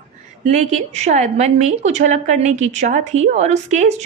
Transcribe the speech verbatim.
लेकिन शायद मन में कुछ अलग करने की चाह थी और उस केस